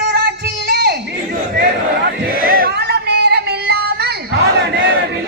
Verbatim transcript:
பேரூராட்சியிலே காலம் நேரம் இல்லாமல்